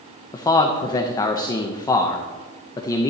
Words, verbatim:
The fog prevented our seeing far, but the immediate